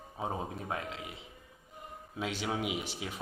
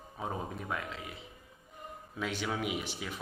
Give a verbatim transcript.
और हो भी नहीं पाएगा ये, मैक्सिमम यही है इसके